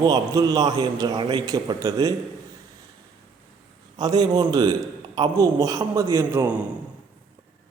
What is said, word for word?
அபு அப்துல்லாஹ் என்று அழைக்கப்பட்டது. அதே போன்று அபு முஹம்மது என்றும்